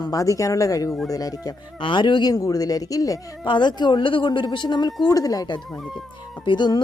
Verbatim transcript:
സമ്പാദിക്കാനുള്ള കഴിവ് കൂടുതലായിരിക്കാം, ആരോഗ്യം കൂടുതലായിരിക്കും ഇല്ലേ. അപ്പോൾ അതൊക്കെ ഉള്ളത് കൊണ്ട് ഒരു പക്ഷേ നമ്മൾ കൂടുതലായിട്ട് അധ്വാനിക്കും. അപ്പോൾ ഇതൊന്നും